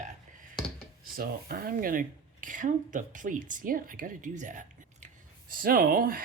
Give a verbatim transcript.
that. So I'm going to count the pleats. Yeah, I got to do that. So